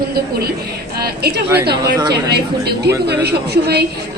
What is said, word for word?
পছন্দ করি, এটা হয়তো আমার চেহারায় ফুটে উঠে এবং আমি সবসময়